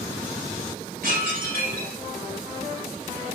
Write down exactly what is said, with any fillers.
(no speech)